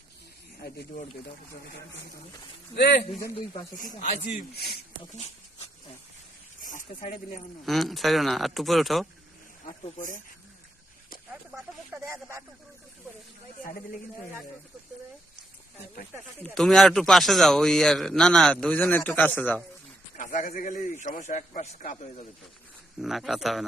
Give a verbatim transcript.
আইতে দৌড় দে দাও রে দুইজন দুই পাশে কি আইছি ওকে আস্তে ছাড়ে দিলে এখন না হুম ছাড়ো না আর উপরে উঠাও আর উপরে আর তো বাটা মুখটা দেয়া দে বাটা উপরে উঠতে করে ছাড়ে দিলে কিন্তু তুমি আর একটু পাশে যাও ওই আর না না দুইজন একটু কাছে যাও কাছাকাছি গেলে সমস্যা এক পাশ কাট হয়ে যাবে তো না কাট হবে না